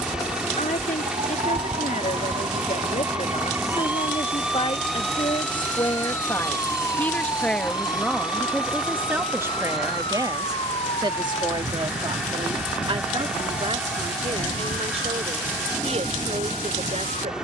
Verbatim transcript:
And I think it doesn't matter whether you get whipped or not, so long as you fight a good, square fight. Peter's prayer was wrong because it was a selfish prayer, I guess, said the Squirrel Girl thoughtfully. I felt him grasping Peter on my shoulder. He had prayed with a desperate